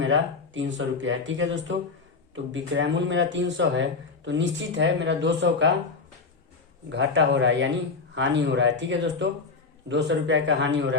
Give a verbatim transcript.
मेरा तीन सौ रुपया है। ठीक है दोस्तों, तो विक्रय मूल्य मेरा तीन सौ है, तो निश्चित है मेरा दो सौ का घाटा हो रहा है, यानी हानि हो रहा है। ठीक है दोस्तों, दो सौ रुपया का हानि हो रहा है।